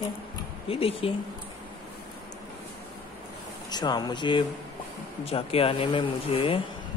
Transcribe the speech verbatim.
ये देखिए। अच्छा, मुझे जाके आने में मुझे